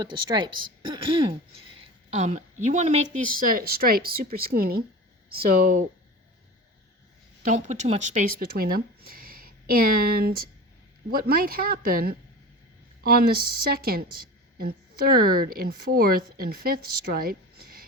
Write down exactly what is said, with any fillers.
with the stripes. um, you want to make these uh, stripes super skinny, so don't put too much space between them. And what might happen on the second and third and fourth and fifth stripe